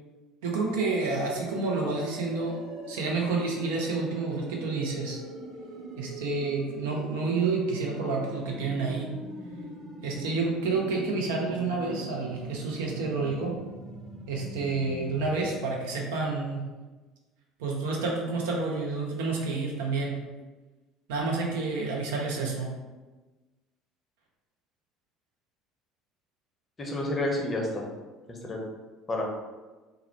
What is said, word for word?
Yo creo que así como lo vas diciendo, sería mejor is ir a ese último buffet que tú dices. Este, no no he ido y quisiera probar, pues, lo que tienen ahí. Este, yo creo que hay que avisarles una vez al Jesús y a este Rodrigo, este, de una vez para que sepan, pues, dónde está cómo está el rollo y dónde tenemos que ir también. Nada más hay que avisarles eso. Sí, solo sería eso y ya está. Ya estaría para